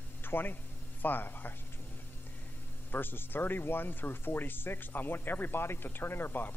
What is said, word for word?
twenty-five. Verses thirty-one through forty-six. I want everybody to turn in their Bible.